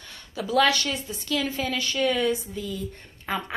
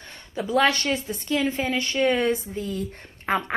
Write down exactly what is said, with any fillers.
the blushes, the skin finishes, the um,